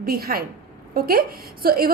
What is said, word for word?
behind. Okay, so